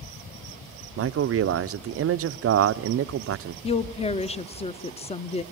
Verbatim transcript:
Michael realized that the image of God in nickel button. You'll perish of surfeit someday.